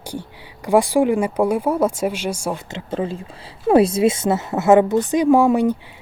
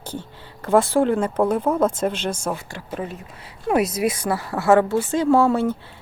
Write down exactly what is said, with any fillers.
такі. Квасолю не поливала, це вже завтра пролью. Ну і, звісно, гарбузи мамині.